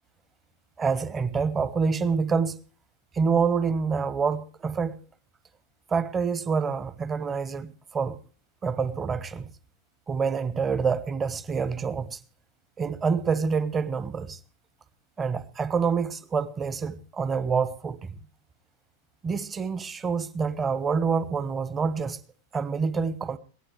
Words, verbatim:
As the entire population becomes involved in uh, work effect, factories were uh, recognized for weapon productions. Women entered the industrial jobs in unprecedented numbers, and economics were placed on a war footing. This change shows that uh, World War One was not just a military conflict.